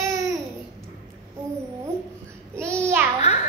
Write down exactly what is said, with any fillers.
อูเหลี่ยว